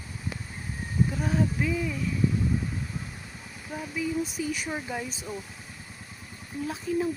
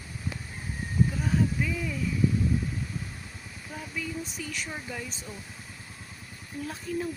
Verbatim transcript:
Grabe. Grabe yung seashore guys, oh. Ang laki ng